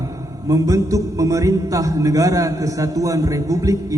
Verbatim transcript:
membentuk pemerintah negara kesatuan Republik